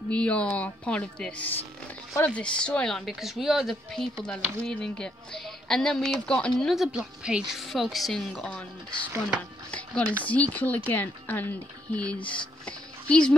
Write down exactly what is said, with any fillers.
we are part of this, part of this storyline, because we are the people that are reading it. And then we've got another black page focusing on the Spider-Man. We've got Ezekiel again, and he's he's